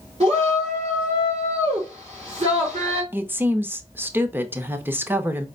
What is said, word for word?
It seems stupid to have discovered a